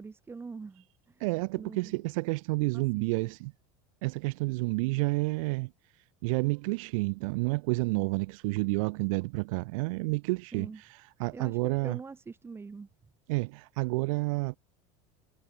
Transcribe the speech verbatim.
Por isso que eu não, É, até porque não, esse- essa questão de não zumbi, assisto. esse, essa questão de zumbi já é, já é meio clichê, então. Não é coisa nova, né, que surgiu de Walking Dead pra cá. É, é meio clichê. Sim. A- Eu acho que é porque eu Agora, não assisto mesmo. é, agora